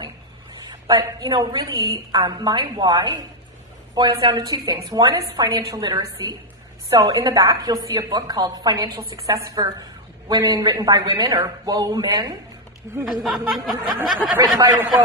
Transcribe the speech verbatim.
But, you know, really, um, my why boils down to two things. One is financial literacy. So in the back, you'll see a book called Financial Success for Women, written by women, or W O Men. Written by